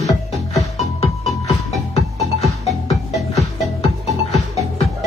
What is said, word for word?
(no speech)